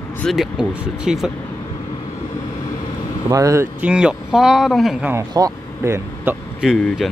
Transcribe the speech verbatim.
十点五十七分。可怕的是，经由花东线看花莲的巨人。